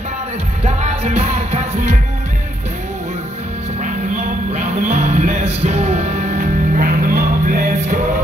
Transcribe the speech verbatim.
Doesn't matter 'cause we're moving forward. So round them up, round them up, let's go. Round them up, let's go.